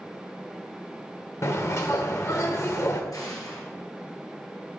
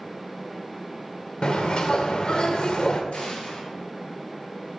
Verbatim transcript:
(no speech)